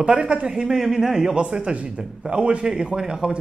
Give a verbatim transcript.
وطريقة الحماية منها هي بسيطة جدا. فأول شيء إخواني أخواتي